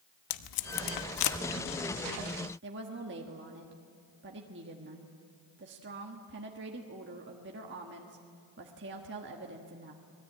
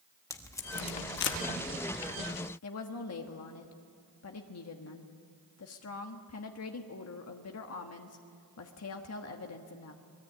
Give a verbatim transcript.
There was no label on it, but it needed none. The strong, penetrating odor of bitter almonds was telltale evidence enough.